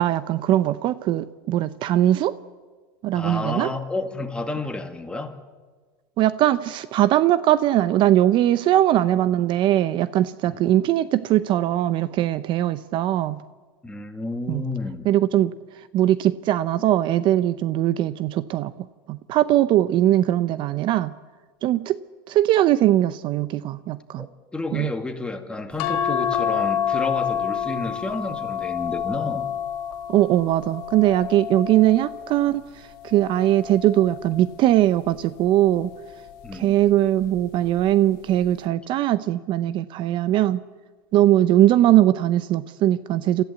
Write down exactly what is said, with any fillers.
아 약간 그런 걸걸? 그 뭐라 해야 돼 담수라고 해야 아. 되나? 어 그럼 바닷물이 아닌 거야? 뭐 약간 바닷물까지는 아니고 난 여기 수영은 안 해 봤는데 약간 진짜 그 인피니트 풀처럼 이렇게 되어 있어. 음. 음. 그리고 좀 물이 깊지 않아서 애들이 좀 놀기에 좀 좋더라고. 막 파도도 있는 그런 데가 아니라 좀 특 특이하게 생겼어 여기가 약간. 그러게 음. 여기도 약간 판포포구처럼 들어가서 놀 수 있는 수영장처럼 돼 있는 데구나. 어어 맞아. 근데 여기 여기는 약간 그 아예 제주도 약간 밑에여 가지고 음. 계획을 뭐 만 여행 계획을 잘 짜야지. 만약에 가려면 너무 이제 운전만 하고 다닐 순 없으니까 제주